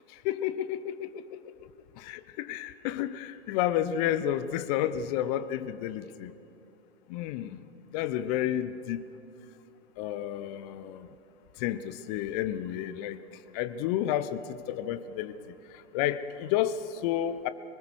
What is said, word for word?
If I have experience of this, I want to share about infidelity. Hmm, that's a very deep uh, thing to say. Anyway, like I do have something to talk about infidelity. Like it just so